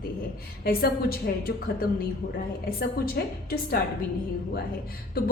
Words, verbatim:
है, ऐसा कुछ है जो ख़त्म नहीं हो रहा है, ऐसा कुछ है जो स्टार्ट भी नहीं हुआ है। तो